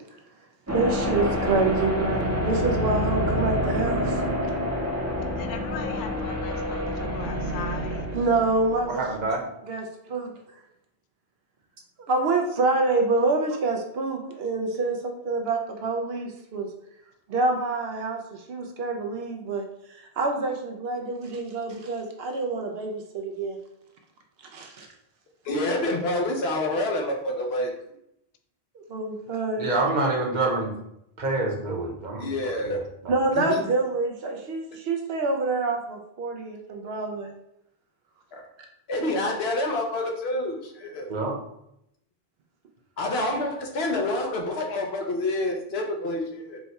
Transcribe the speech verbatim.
This shit's crazy, man. This is why I don't come out the house. Did everybody have fun last night to go outside? No, my what happened, Dad? Got spooked. I went Friday, but my bitch got spooked and said something about the police was down by our house and she was scared to leave, but I was actually glad that we didn't go because I didn't want to babysit again. Yeah, been police all around that motherfucker, like. Okay. Yeah, I'm not even driving past Village. I'm yeah. No, not Village. Like, she's she stay over there off of fortieth and Broadway. It be out there, that motherfucker too. Shit. Yeah. I don't understand the one the black motherfuckers is typically shit.